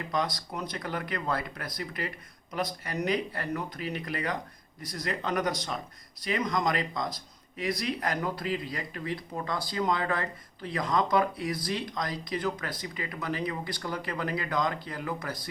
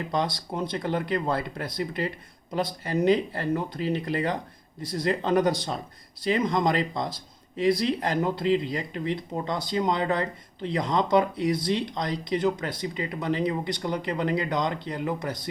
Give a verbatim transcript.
पास कौन से कलर के white precipitate plus N A N O three निकलेगा, this is a another salt. Same हमारे पास ए G N O three react with potassium iodide, तो यहाँ पर ए जी आई के जो प्रेसिपिटेट बनेंगे वो किस कलर के बनेंगे, डार्क येलो प्रेसिपिटेट